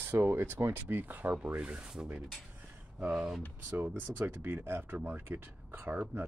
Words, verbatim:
So it's going to be carburetor related. Um, so this looks like to be an aftermarket carb, not